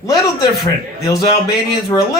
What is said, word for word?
Little different. Those Albanians were a little